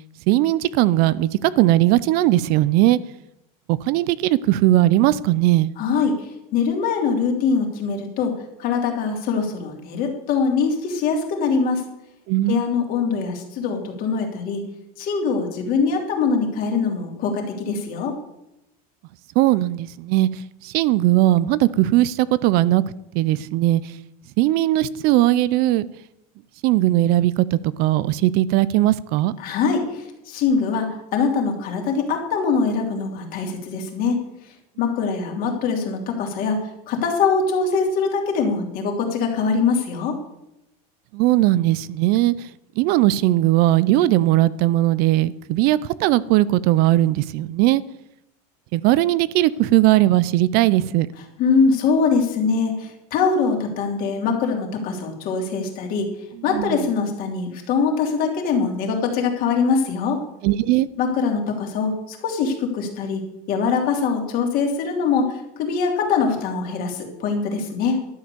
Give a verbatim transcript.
睡眠時間が短くなりがちなんですよね。他にできる工夫はありますかね？はい。寝る前のルーティンを決めると、体がそろそろ寝ると認識しやすくなります。うん、部屋の温度や湿度を整えたり、寝具を自分に合ったものに変えるのも効果的ですよ。あ、そうなんですね。寝具はまだ工夫したことがなくてですね、睡眠の質を上げる寝具の選び方とか教えていただけますか？はい。寝具はあなたの体に合ったものを選ぶのが大切ですね。枕やマットレスの高さや硬さを調整するだけでも寝心地が変わりますよ。そうなんですね。今の寝具は寮でもらったもので首や肩が凝ることがあるんですよね。手軽にできる工夫があれば知りたいです。うん、そうですね。タオルを畳んで枕の高さを調整したり、マットレスの下に布団を足すだけでも寝心地が変わりますよ。えー、枕の高さを少し低くしたり、柔らかさを調整するのも首や肩の負担を減らすポイントですね。